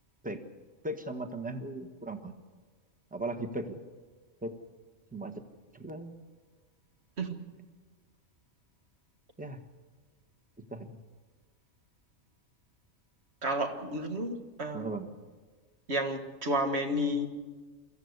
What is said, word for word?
back back sama tengah itu kurang pas, apalagi back back macet juga ya bisa. Kalau menurut lu uh, yang Tchouaméni